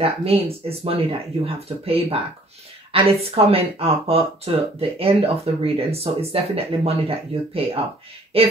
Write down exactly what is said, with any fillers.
That means it's money that you have to pay back. And it's coming up uh, to the end of the reading. So it's definitely money that you pay up. If